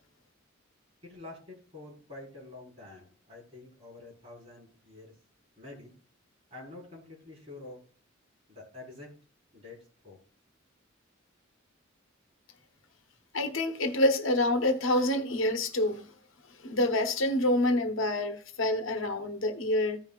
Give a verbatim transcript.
It lasted for quite a long time, I think over a thousand years, maybe. I'm not completely sure of the exact dates though. I think it was around a thousand years too. The Western Roman Empire fell around the year